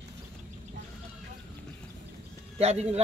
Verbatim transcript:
Jadi